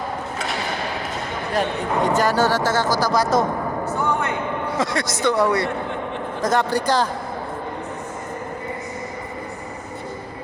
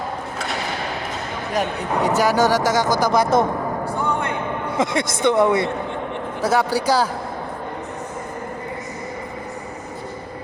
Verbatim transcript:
Yan, Indiano na taga Cotabato. Stowaway. Stowaway. Taga Africa.